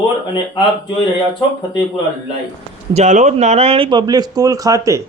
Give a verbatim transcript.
અને આપ જોઈ રહ્યા છો ફતેપુરા લાઈવ. જાલોદ નારાયણી પબ્લિક સ્કૂલ ખાતે